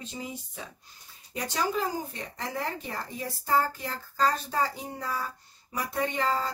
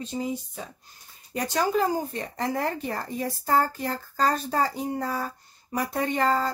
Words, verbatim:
miejsce. Ja ciągle mówię, energia jest tak jak każda inna materia